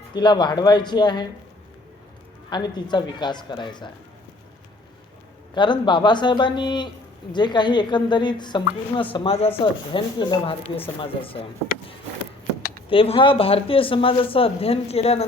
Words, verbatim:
तिला वाढवायची आहे आणि तिचा विकास करायचा आहे. कारण बाबासाहेबांनी जे काही एकंदरीत संपूर्ण समाजाचं अध्ययन केलं भारतीय समाजाचं, तेव्हा भारतीय समाजाचं अध्ययन केल्यानंतर